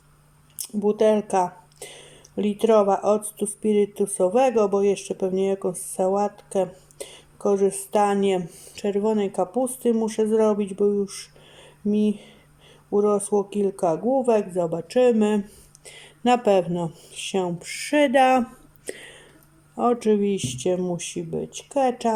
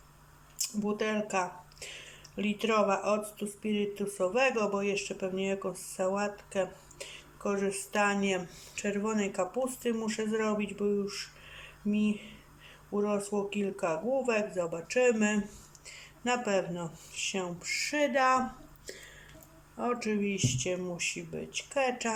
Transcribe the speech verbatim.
butelka litrowa octu spirytusowego, bo jeszcze pewnie jakąś sałatkę, korzystanie czerwonej kapusty muszę zrobić, bo już mi urosło kilka główek, zobaczymy. Na pewno się przyda. Oczywiście musi być ketchup.